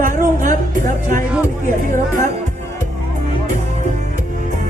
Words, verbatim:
ปารุ่งครับรับชัยผู้มีเกียรติที่รับครับ